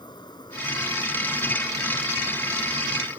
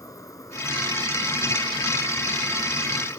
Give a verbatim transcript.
(no speech)